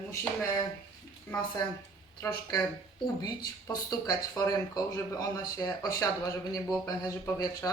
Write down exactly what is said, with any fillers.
Musimy masę troszkę ubić, postukać foremką, żeby ona się osiadła, żeby nie było pęcherzy powietrza.